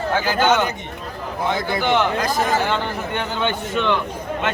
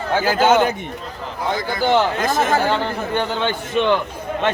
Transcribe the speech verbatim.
দেখি কত আঠারোশো দুই হাজার বাইশশো